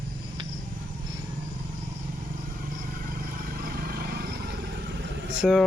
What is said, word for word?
So